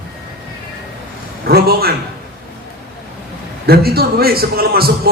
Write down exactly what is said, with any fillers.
rombongan. Dan itu gue sebelum masuk